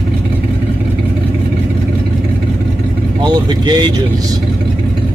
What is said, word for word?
all of the gauges